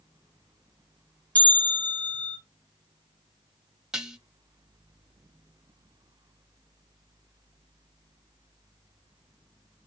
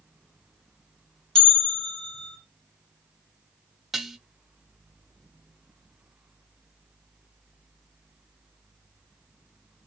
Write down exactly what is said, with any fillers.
(no speech)